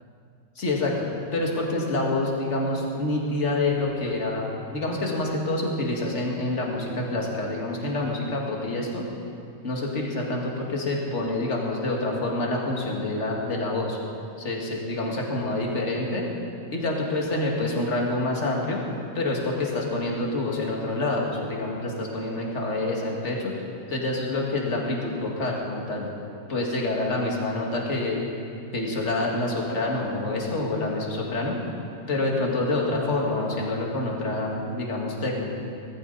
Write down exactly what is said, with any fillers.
Sí, exacto, pero es porque es la voz, digamos, nítida de lo que era, digamos que eso más que todo se utiliza en, en la música clásica, digamos que en la música pop y esto no se utiliza tanto porque se pone, digamos, de otra forma la función de la, de la voz, se, se, digamos, se acomoda diferente y ya tú puedes tener pues un rango más amplio, pero es porque estás poniendo tu voz en otros lados, digamos, la estás poniendo en cabeza, en pecho, entonces ya eso es lo que es la amplitud vocal como tal, puedes llegar a la misma nota que que hizo la, la soprano o eso, o la mezzosoprano, pero de pronto de otra forma, o haciéndolo con otra, digamos, técnica.